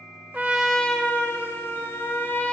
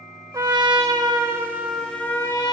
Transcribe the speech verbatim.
(no speech)